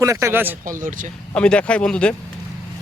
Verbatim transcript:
কোন একটা গাছ ফল ধরছে, আমি দেখাই বন্ধুদের।